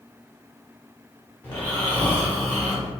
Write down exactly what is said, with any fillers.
(no speech)